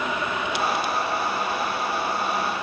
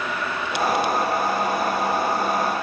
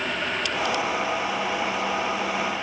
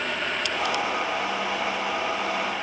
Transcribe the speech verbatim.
(no speech)